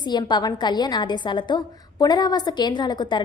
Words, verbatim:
CM Pawan Kalyan ఆదేశాలతో పునరావాస కేంద్రాలకు తరలి